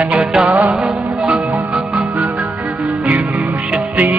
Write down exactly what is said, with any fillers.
And your darling, you should see